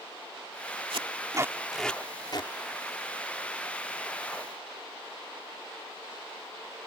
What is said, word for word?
(no speech)